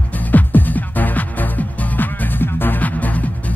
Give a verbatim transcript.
(no speech)